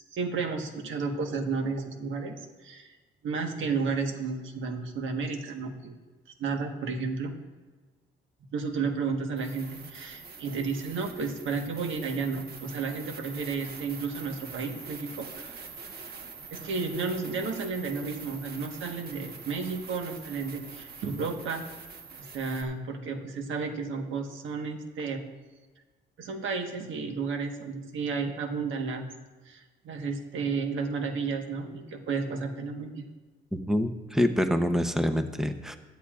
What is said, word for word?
Siempre hemos escuchado cosas, ¿no?, de esos lugares, más que en lugares como Sudam- Sudamérica, ¿no? Que, pues, nada, por ejemplo. Incluso tú le preguntas a la gente y te dicen, no, pues, ¿para qué voy a ir allá, no? O sea, la gente prefiere irse incluso a nuestro país, México. Es que no, ya no salen de lo mismo, o sea, no salen de México, no salen de Europa, o sea, porque se sabe que son, cos- son, este, pues son países y lugares donde sí hay, abundan las, las, este, las maravillas, ¿no? Y que puedes pasártela muy bien. Ujú. Sí, pero no necesariamente.